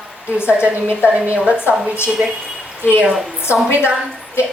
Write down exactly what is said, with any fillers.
दिवसाच्या निमित्ताने मी एवढंच सांगू इच्छिते की संविधान ते